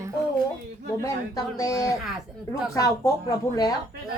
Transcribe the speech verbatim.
โอ้โหโมเมนต์ตั้งแต่ลูกสาวกกเราพูดแล้ว